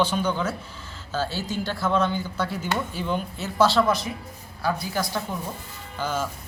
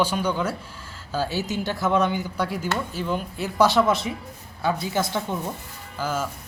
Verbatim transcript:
পছন্দ করে এই তিনটা খাবার আমি তাকে দিব এবং এর পাশাপাশি আর যে কাজটা করব